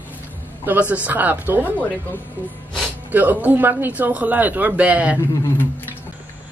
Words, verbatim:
Dat was een schaap, toch? Ja, dan hoor ik ook een koe. Een koe maakt niet zo'n geluid hoor. Bah.